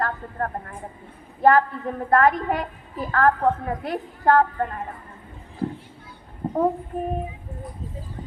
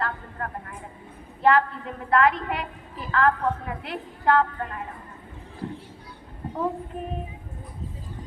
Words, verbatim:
साफ सुथरा बनाए रखें। यह आपकी जिम्मेदारी है कि आपको अपना देश साफ बनाए रखना है। ओके।